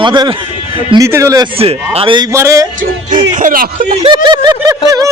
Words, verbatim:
আমাদের নিতে চলে এসছে আর এইবারে